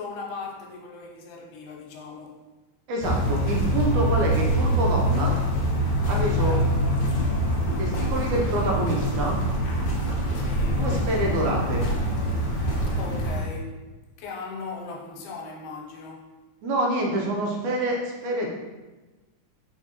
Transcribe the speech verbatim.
una parte di quello che gli serviva, diciamo. Esatto, il punto qual è? Che il turbo donna ha reso i testicoli del protagonista due sfere dorate. Ok, che hanno una funzione, immagino. No, niente, sono sfere, sfere